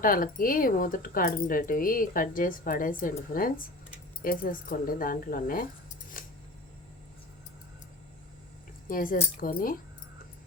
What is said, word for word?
టమాటాలకి మొదటి కాడు ఉండేటివి కట్ చేసి పడేసేయండి ఫ్రెండ్స్, వేసేసుకోండి. దాంట్లోనే వేసేసుకొని